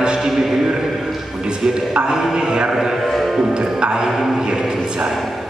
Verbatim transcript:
Stimme hören und es wird eine Herde unter einem Hirten sein.